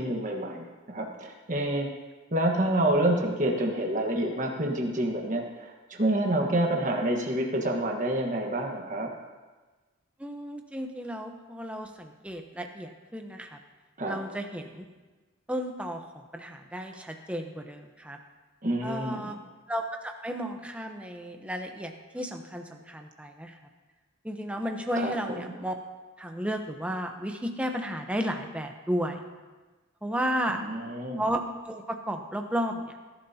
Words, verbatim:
หนึ่งใหม่ๆนะครับเอแล้วถ้าเราเริ่มสังเกตจนเห็นรายละเอียดมากขึ้นจริงๆแบบเนี้ยช่วยให้เราแก้ปัญหาในชีวิตประจำวันได้ยังไงบ้างอะครับอืมจริงๆแล้วพอเราสังเกตละเอียดขึ้นนะครับเราจะครับเห็นต้นตอของปัญหาได้ชัดเจนกว่าเดิมครับอืเอ่อมเราก็จะไม่มองข้ามในรายละเอียดที่สำคัญๆไปนะครับจริงๆแล้วมันช่วยให้เราครับผมเนี่ยมองทางเลือกหรือว่าวิธีแก้ปัญหาได้หลายแบบด้วยเพราะว่าอืมเพราะองค์ประกอบรอบๆเนี่ย